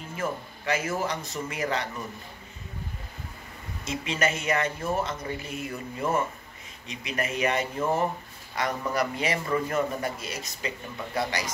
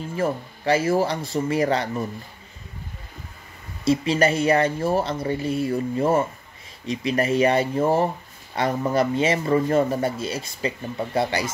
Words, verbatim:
Inyo, kayo ang sumira nun. Ipinahiya nyo ang relihiyon nyo. Ipinahiya nyo ang mga miyembro nyo na nag-i-expect ng pagkakaisa.